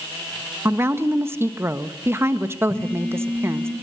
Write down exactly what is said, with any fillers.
On rounding the mesquite grove, behind which both had made disappearance,